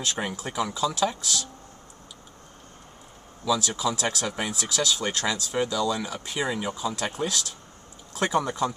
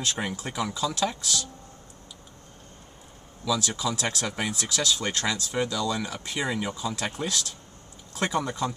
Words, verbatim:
Screen, click on Contacts. Once your contacts have been successfully transferred, they'll then appear in your contact list. Click on the contact